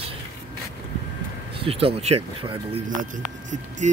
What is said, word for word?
Just double check before I believe nothing. It is